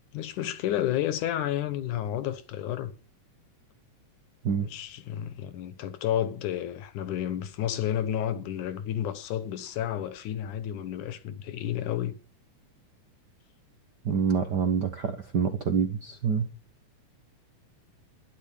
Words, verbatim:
مش مشكلة، ده هي ساعة يعني اللي هقعدها في الطيارة. مم. مش يعني انت بتقعد، احنا ب- في مصر هنا بنقعد راكبين باصات بالساعة واقفين عادي وما بنبقاش متضايقين قوي. لا، عندك حق في النقطة دي، بس